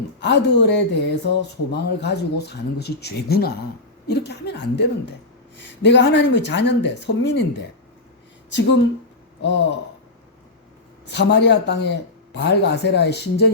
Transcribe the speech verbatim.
아들에 대해서 소망을 가지고 사는 것이 죄구나. 이렇게 하면 안 되는데. 내가 하나님의 자녀인데, 선민인데, 지금 어, 사마리아 땅에 바알과 아세라의 신전이